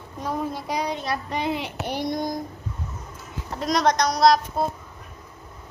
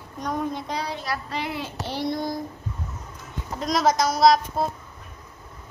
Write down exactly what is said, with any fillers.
नौ महीने का है और यहाँ पे एनू अभी मैं बताऊंगा आपको